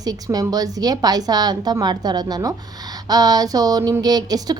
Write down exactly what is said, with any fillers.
Six ಮೆಂಬರ್ಸ್ಗೆ ಪಾಯಸ ಅಂತ ಮಾಡ್ತಾ ಇರೋದು ನಾನು. ಸೊ ನಿಮಗೆ ಎಷ್ಟು